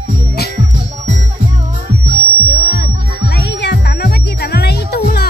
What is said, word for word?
Lấy cho tao nó có chi tao nó lấy tung lo.